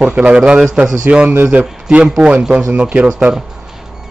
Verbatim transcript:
porque la verdad esta sesión es de tiempo, entonces no quiero estar